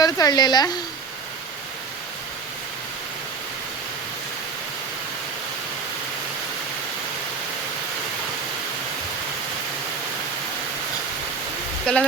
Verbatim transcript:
चढलेला त्याला